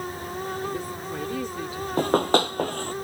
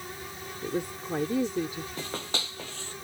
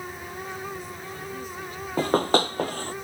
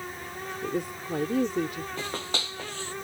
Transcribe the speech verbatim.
This is quite easy to